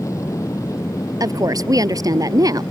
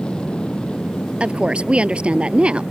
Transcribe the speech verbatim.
Of course, we understand that now,